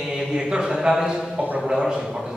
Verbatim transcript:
eh, directores centrales o procuradores en Cortes.